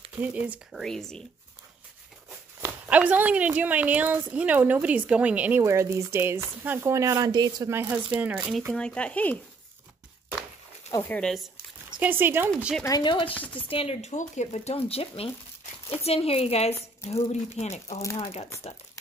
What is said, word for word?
It is crazy. I was only going to do my nails. You know, nobody's going anywhere these days. I'm not going out on dates with my husband or anything like that. Hey. Oh, here it is. I was going to say, don't jip me. I know it's just a standard toolkit, but don't jip me. It's in here, you guys. Nobody panic. Oh, now I got stuck.